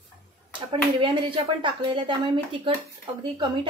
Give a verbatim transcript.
आपण हिरव्या मिरच्या पण टाकलेल्या, त्यामुळे मी तिखट अगदी कमी